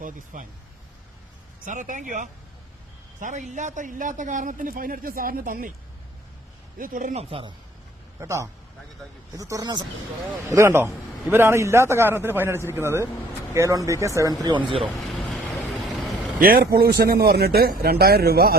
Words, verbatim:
For this fine. സാറേ thank you. സാറേ ഇല്ലാത്ത ഇല്ലാത്ത കാരണത്തിന് ഫൈൻ അടിച്ച സാറിന് നന്ദി. ഇത് തുടരണം സാറേ കേട്ടോ, ഇത് തുടരണം. ഇത് കണ്ടോ, ഇവരാണ് ഇല്ലാത്ത കാരണത്തിന് fine അടിച്ചിരിക്കുന്നത്. K L one B K seven three one zero air pollution എന്ന് പറഞ്ഞിട്ട് രണ്ടായിരം രൂപ.